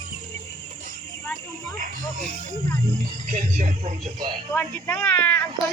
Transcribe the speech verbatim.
Twenty na nga.